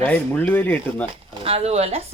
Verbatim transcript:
മുള്ളുവേലി കിട്ടുന്ന അതുപോലെ